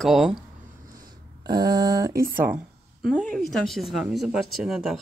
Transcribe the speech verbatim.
lekko. Yy, I co? No i witam się z Wami. Zobaczcie na dachu.